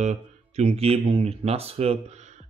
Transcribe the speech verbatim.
die Umgebung nicht nass wird.